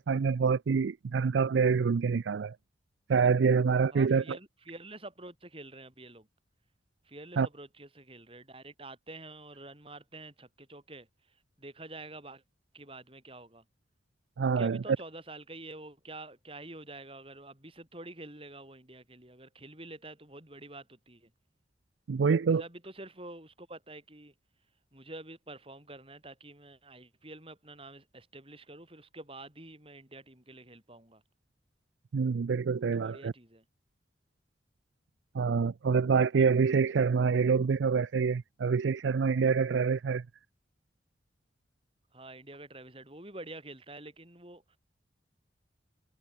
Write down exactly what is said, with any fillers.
खान ने बहुत ही ढंग का प्लेयर ढूंढ के निकाला है। शायद ये हमारा हाँ फ्यूचर। फियर फियरलेस अप्रोच से खेल रहे हैं अब ये लोग। फियरलेस हाँ, अप्रोच से खेल रहे हैं, डायरेक्ट आते हैं और रन मारते हैं छक्के चौके। देखा जाएगा बाकी बाद में क्या होगा, क्योंकि हाँ, अभी तो चौदह साल का ही है वो। क्या क्या ही हो जाएगा, अगर अभी से थोड़ी खेल लेगा वो इंडिया के लिए। अगर खेल भी लेता है तो बहुत बड़ी बात होती है। वही तो। जैसे अभी तो सिर्फ उसको पता है कि मुझे अभी परफॉर्म करना है ताकि मैं आईपीएल में अपना नाम एस्टेब्लिश करूँ, फिर उसके बाद ही मैं इंडिया टीम के लिए खेल पाऊंगा। हम्म, बिल्कुल सही तो बात बढ़िया है। चीज़ है। हाँ, और बाकी अभिषेक शर्मा ये लोग भी सब ऐसे ही है। अभिषेक शर्मा इंडिया का ट्रेविस हेड। हाँ इंडिया का ट्रेविस हेड वो भी बढ़िया खेलता है, लेकिन वो